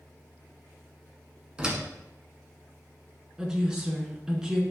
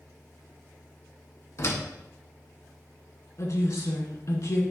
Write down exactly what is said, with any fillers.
Adieu, sir. Adieu.